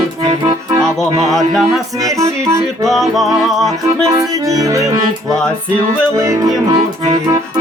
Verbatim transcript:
А вона для нас вірші читала. Ми сиділи у класі у великім гурті.